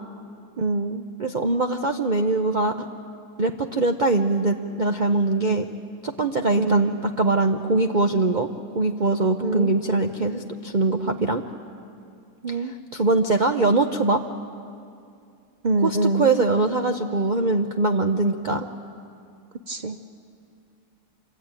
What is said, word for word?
음 그래서 엄마가 싸 준 메뉴가 레퍼토리가 딱 있는데 내가 잘 먹는 게 첫 번째가 일단 아까 말한 고기 구워 주는 거. 고기 구워서 볶은 음. 김치랑 이렇게 해서 주는 거 밥이랑. 음. 두 번째가 연어 초밥. 음, 코스트코에서 음. 연어 사가지고 하면 금방 만드니까. 그치.